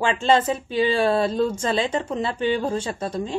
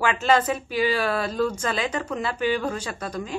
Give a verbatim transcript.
वाटलं असेल पीळ लूज झालंय तर पुन्हा पीळ भरू शकता तुम्ही.